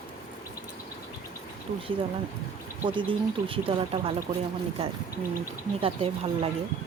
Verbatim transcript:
তুলসীতলা প্রতিদিন তুলসীতলাটা ভালো করে আমার নিকা নিকাতে ভালো লাগে।